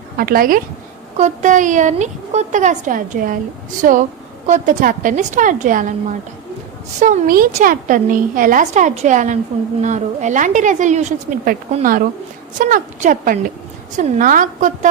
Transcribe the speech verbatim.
అట్లాగే కొత్త ఇయర్ని కొత్తగా స్టార్ట్ చేయాలి. సో కొత్త చాప్టర్ని స్టార్ట్ చేయాలన్నమాట. సో మీ చాప్టర్ని ఎలా స్టార్ట్ చేయాలనుకుంటున్నారు, ఎలాంటి రెజల్యూషన్స్ మీరు పెట్టుకున్నారు, సో నాకు చెప్పండి. సో నాకు కొత్త